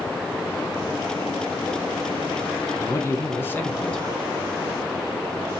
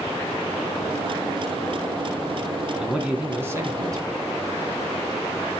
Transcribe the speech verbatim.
What do you think of the second photograph?